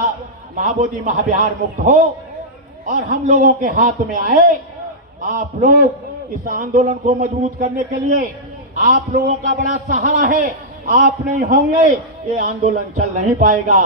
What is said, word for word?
महाबोधि महाविहार मुक्त हो और हम लोगों के हाथ में आए। आप लोग इस आंदोलन को मजबूत करने के लिए आप लोगों का बड़ा सहारा है। आप नहीं होंगे ये आंदोलन चल नहीं पाएगा।